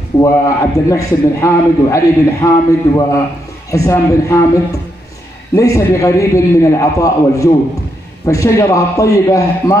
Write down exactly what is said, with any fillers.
وعبد المحسن بن حامد وعلي بن حامد وحسام بن حامد ليس بغريب من العطاء والجود، فالشجرة الطيبة ما